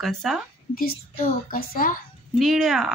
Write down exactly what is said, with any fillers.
कसा दिसतो कसा निळ्या